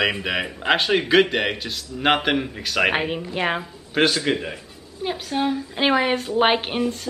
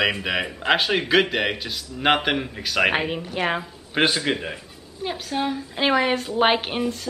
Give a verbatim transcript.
Lame day. Actually, a good day. Just nothing exciting. exciting. Yeah. But it's a good day. Yep, so anyways, like and subscribe.